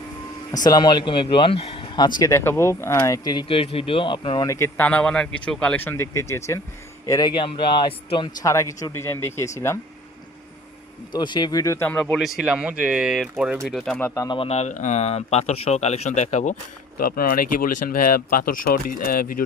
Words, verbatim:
আসসালামু আলাইকুম এভরিওয়ান। আজকে দেখাবো একটি রিকোয়েস্ট ভিডিও। আপনারা অনেকে টানা বানার কিছু কালেকশন দেখতে চেয়েছেন। এর আগে আমরা স্টোন ছাড়া কিছু ডিজাইন দেখিয়েছিলাম, তো সেই ভিডিওতে আমরা বলেছিলামও যে এর পরের ভিডিওতে আমরা টানা বানার পাথর সহ কালেকশন দেখাবো। তো আপনারা অনেকেই বলেছেন ভাইয়া পাথর সহ ভিডিও